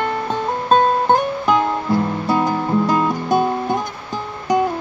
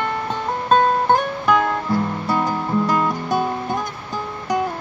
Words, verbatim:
(no speech)